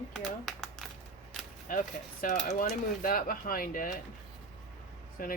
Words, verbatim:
Thank you. Okay, so I want to move that behind it. So I'm going